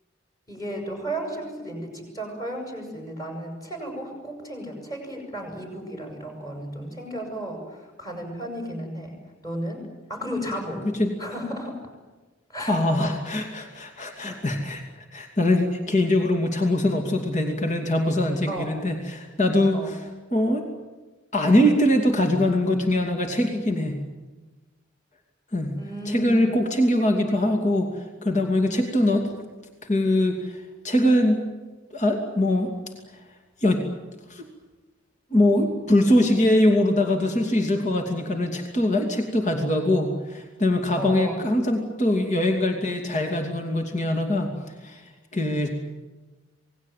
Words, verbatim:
이게 또 허영실 수도 있는데 직접 허영실 수 있는데 나는 책을 꼭, 꼭 챙겨. 책이랑 이북이랑 이런 거는 좀 챙겨서 가는 편이기는 해. 너는? 아 그리고 잠옷. 그렇지. 아, 나는 개인적으로 뭐 잠옷은 없어도 되니까는 잠옷은 안 챙기는데 나도 어, 안 읽더라도 가져가는 것 중에 하나가 책이긴 해. 응. 음. 책을 꼭 챙겨가기도 하고 그러다 보니까 책도 너 그 책은 아 뭐 뭐 불쏘시개 용으로다가도 쓸 수 있을 것 같으니까는 책도 책도 가져가고 그다음에 가방에 항상 또 여행 갈 때 잘 가져가는 것 중에 하나가 그